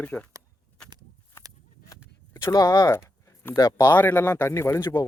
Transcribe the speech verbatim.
இருக்கு. ஆக்சுவலாக இந்த பாறையிலலாம் தண்ணி வலிஞ்சு போகும்.